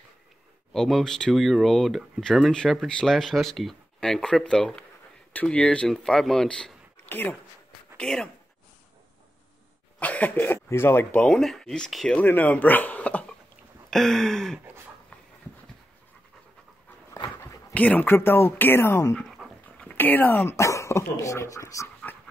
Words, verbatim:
almost two-year-old German Shepherd slash Husky. And Crypto, two years and five months. Get him! Get him! He's all like, Bone? He's killing him, bro. Get him, Crypto! Get him! Get him!